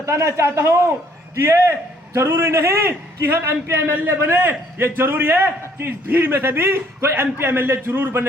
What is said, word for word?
बताना चाहता हूँ कि ये जरूरी नहीं कि हम एमपी एमएलए बने, ये जरूरी है कि इस भीड़ में से भी कोई एमपी एमएलए जरूर बने।